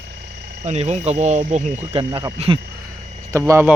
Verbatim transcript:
อันนี้ผมกับบ่บ่หูคือกันนะครับแต่ว่า